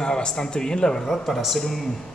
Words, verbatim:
Bastante bien, la verdad, para hacer un,